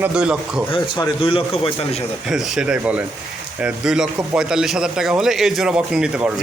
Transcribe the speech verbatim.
না দুই লক্ষ সরি দুই লক্ষ পঁয়তাল্লিশ হাজার সেটাই বলেন দুই লক্ষ পঁয়তাল্লিশ হাজার টাকা হলে এই জোড়া বকনা নিতে পারবে।